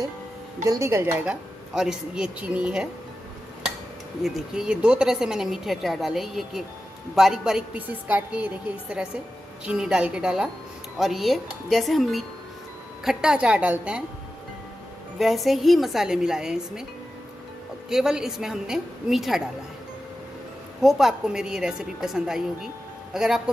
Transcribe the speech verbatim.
जल्दी गल जाएगा। और इस ये चीनी है, ये देखिए, ये दो तरह से मैंने मीठे अचार डाले। ये कि बारीक बारीक पीसेस काट के, ये देखिए इस तरह से चीनी डाल के डाला। और ये जैसे हम मीठ खट्टा अचार डालते हैं वैसे ही मसाले मिलाए हैं इसमें, केवल इसमें हमने मीठा डाला है। होप आपको मेरी ये रेसिपी पसंद आई होगी। अगर आपको